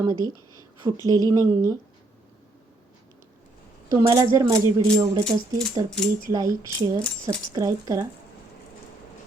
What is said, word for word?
मध्ये फुटलेली नाही आहे. तुम्हाला जर माझे व्हिडिओ आवडत असतील तर प्लीज लाईक शेअर सबस्क्राईब करा.